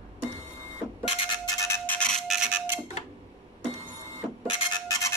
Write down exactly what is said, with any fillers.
(no speech)